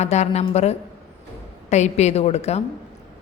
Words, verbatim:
Aadhaar number type ചെയ്ത് കൊടുക്കാം.